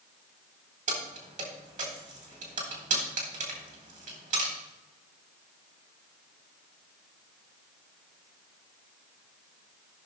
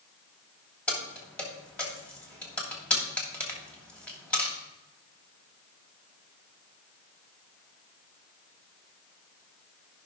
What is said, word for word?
(no speech)